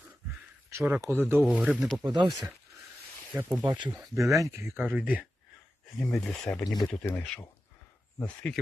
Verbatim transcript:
Вчора, коли довго гриб не попадався, я побачив біленьких і кажу, йди, зніми для себе, ніби тут і знайшов. Наскільки